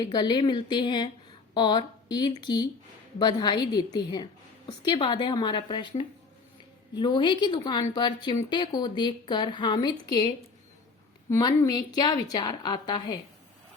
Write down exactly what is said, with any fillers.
गले मिलते हैं और ईद की बधाई देते हैं। उसके बाद है हमारा प्रश्न, लोहे की दुकान पर चिमटे को देखकर हामिद के मन में क्या विचार आता है?